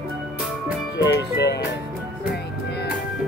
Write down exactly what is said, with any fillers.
Jason.